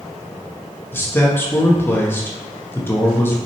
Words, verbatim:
The steps were replaced, the door was